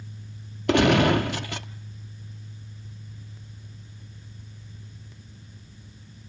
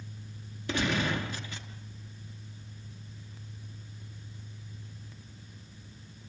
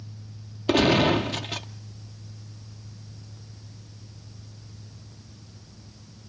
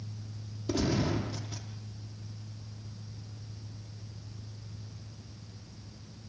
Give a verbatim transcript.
(no speech)